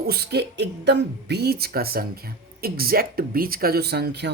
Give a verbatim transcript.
उसके एकदम बीच का संख्या, एग्जैक्ट बीच का जो संख्या